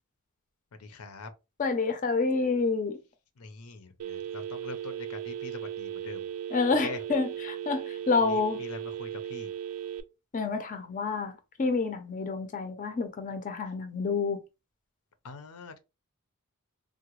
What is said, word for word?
สวัสดีครับสวัสดีค่ะพี่นี่เราต้องเริ่มต้นในการที่พี่สวัสดีเหมือนเดิมเอโอเคอเราวันนี้มีอะไรมาคุยกับพี่เนี่ยมาถามว่าพี่มีหนังในดวงใจปะหนูกำลังจะหาหนังดูอ่า